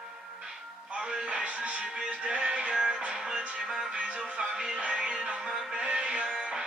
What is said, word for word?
Our relationship is dead, got too much in my veins, you'll find me laying on my bed, yeah.